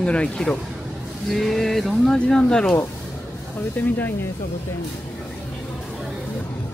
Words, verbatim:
ぐらいキロ。えー、どんな味なんだろう。食べてみたいね、サボテン。